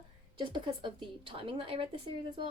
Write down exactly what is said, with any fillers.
just because of the timing that I read the series as well.